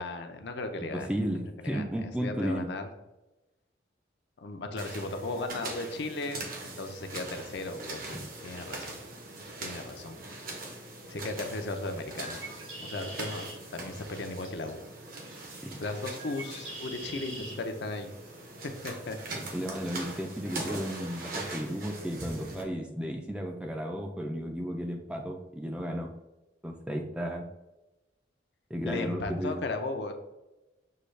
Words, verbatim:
No creo que le gane, no creo Imposible. que le Un, gane. un Esto ya punto te va a ni. ganar. Mm, Ah, claro, si Botafogo gana algo de Chile, entonces se queda tercero, güey. Tienes razón, tienes razón. Se queda tercero, se va a Sudamericana. O sea, bueno, también está peleando igual que la U. Las dos U's, U de Chile y Universitario están ahí. El problema de la Universidad de Chile que tuvo en la fase de grupos es que cuando fue ahí de visita contra Carabobo fue el único equipo que le empató y que no ganó. Entonces ahí está el Le gran error que empató a tuvieron. Carabobo.